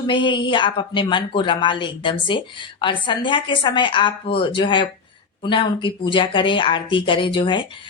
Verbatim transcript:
में ही आप अपने मन को रमा लें एकदम से, और संध्या के समय आप जो है पुनः उनकी पूजा करें, आरती करें जो है।